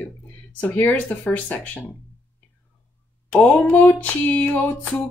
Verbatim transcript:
So here's the first section. Omochi o